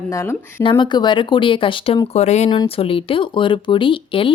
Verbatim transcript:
இருந்தாலும் நமக்கு வரக்கூடிய கஷ்டம் குறையணும்னு சொல்லிட்டு ஒரு பொடி எள்